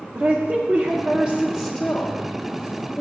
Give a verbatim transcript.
But I think we had better sit still.